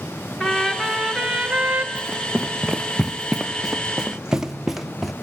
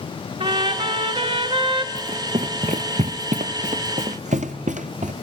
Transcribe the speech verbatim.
(no speech)